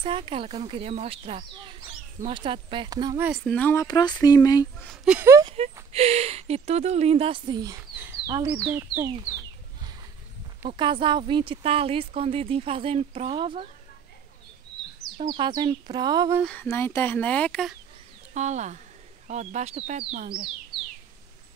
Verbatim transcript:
Essa é aquela que eu não queria mostrar. Mostrar de perto não, mas não aproximem. E tudo lindo assim. Ali dentro tem o casal vinte, tá ali escondidinho fazendo prova. Estão fazendo prova na interneca. Olha lá, ó, debaixo do pé de manga.